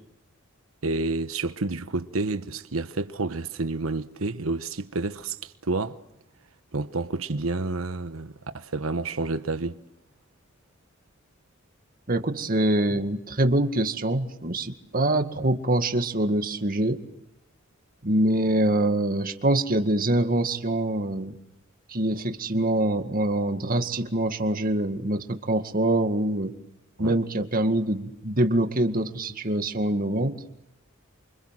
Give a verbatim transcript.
et surtout du côté de ce qui a fait progresser l'humanité et aussi peut-être ce qui, toi, dans ton quotidien, euh, a fait vraiment changer ta vie. Bah, écoute, c'est une très bonne question. Je me suis pas trop penché sur le sujet, mais euh, je pense qu'il y a des inventions euh, qui effectivement ont, ont drastiquement changé le- notre confort ou euh, Ouais. même qui a permis de débloquer d'autres situations innovantes.